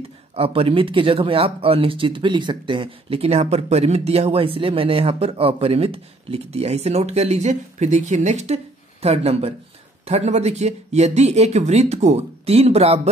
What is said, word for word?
अपरिमित के जगह में आप अनिश्चित भी लिख सकते हैं, लेकिन यहाँ पर परिमित दिया हुआ इसलिए मैंने यहाँ पर अपरिमित लिख दिया। इसे नोट कर लीजिए। फिर देखिए next third number third number देखिए, यदि एक वृत्त को तीन बराबर